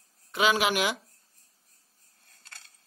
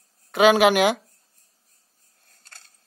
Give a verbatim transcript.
Keren kan ya?